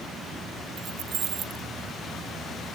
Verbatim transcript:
(no speech)